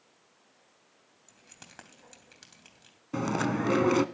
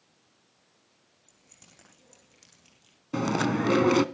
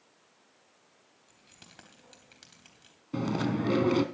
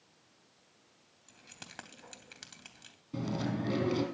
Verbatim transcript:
(no speech)